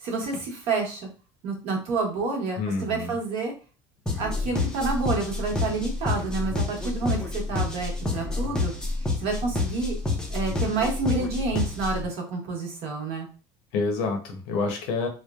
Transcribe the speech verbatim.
Se você se fecha no, na tua bolha, hum. você vai fazer aquilo que está na bolha, você vai estar limitado, né? Mas a partir do momento que você está aberto para tudo, você vai conseguir é, ter mais ingredientes na hora da sua composição, né? Exato. Eu acho que é